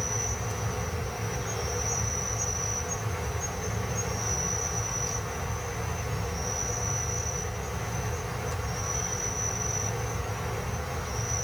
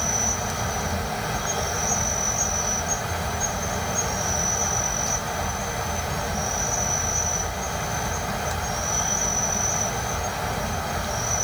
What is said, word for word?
(no speech)